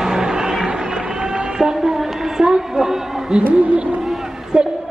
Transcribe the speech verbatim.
三番サーブ入江